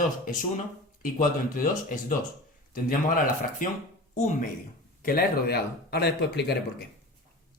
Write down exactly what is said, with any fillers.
dos es uno y cuatro entre dos es dos. Tendríamos ahora la fracción un medio, que la he rodeado. Ahora después explicaré por qué.